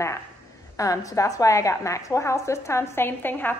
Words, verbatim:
that. Um, so that's why I got Maxwell House this time. Same thing happened.